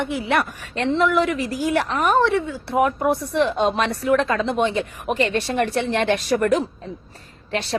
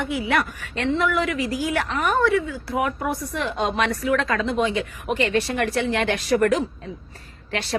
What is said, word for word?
ആകില്ല എന്നുള്ളൊരു വിധിയിൽ ആ ഒരു തോട്ട് പ്രോസസ്സ് മനസ്സിലൂടെ കടന്നു പോയെങ്കിൽ ഓക്കെ വിഷം കഴിച്ചാൽ ഞാൻ രക്ഷപ്പെടും രക്ഷ